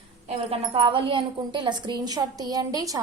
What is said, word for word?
ఎవరికన్నా కావాలి అనుకుంటే ఇలా స్క్రీన్ షాట్ తీయండి.